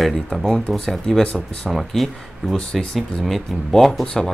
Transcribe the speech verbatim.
tá bom? Então você ativa essa opção aqui e você simplesmente emborca o celular